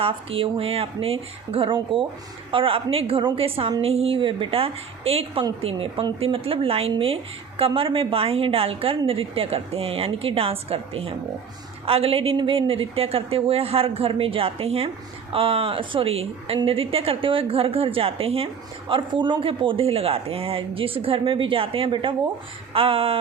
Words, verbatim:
साफ़ किए हुए हैं अपने घरों को, और अपने घरों के सामने ही वे बेटा एक पंक्ति में, पंक्ति मतलब लाइन में, कमर में बाहें डालकर नृत्य करते हैं, यानी कि डांस करते हैं वो। अगले दिन वे नृत्य करते हुए हर घर में जाते हैं, सॉरी नृत्य करते हुए घर घर जाते हैं और फूलों के पौधे लगाते हैं। जिस घर में भी जाते हैं बेटा वो आ,